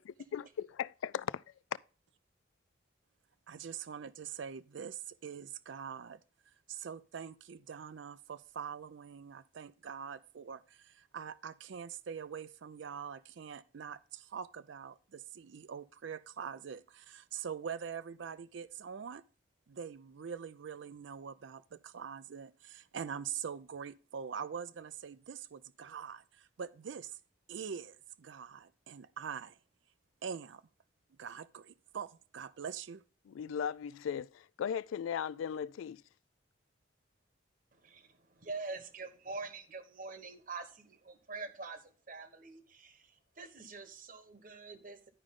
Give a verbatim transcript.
I just wanted to say this is God. So thank you, Donna, for following. I thank God for, I, I can't stay away from y'all. I can't not talk about the C E O prayer closet. So whether everybody gets on, they really, really know about the closet. And I'm so grateful. I was going to say this was God, but this is God. And I am God grateful. God bless you. We love you, sis. Go ahead, Tanel, and then Latish. Yes, good morning, good morning, our C E O Prayer Closet family. This is just so good. This